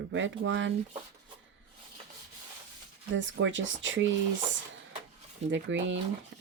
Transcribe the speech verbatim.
red one, those gorgeous trees, the green,